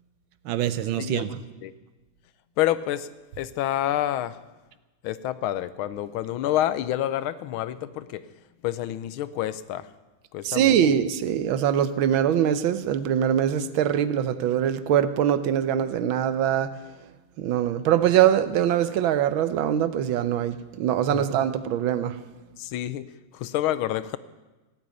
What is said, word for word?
A veces, no siempre. Pero pues está, está padre cuando, cuando uno va y ya lo agarra como hábito porque pues al inicio cuesta, cuesta mucho. Sí, sí, o sea, los primeros meses, el primer mes es terrible, o sea, te duele el cuerpo, no tienes ganas de nada, no, no, no, pero pues ya de, de una vez que le agarras la onda, pues ya no hay, no, o sea, no es tanto problema. Sí, justo me acordé